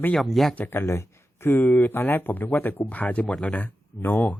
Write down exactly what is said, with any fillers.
ไม่ยอมแยกจากกันเลยคือตอนแรกผมนึกว่าแต่กุมภาจะหมดแล้วนะโน